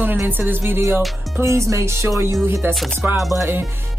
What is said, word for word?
tuning into this video. Please make sure you hit that subscribe button.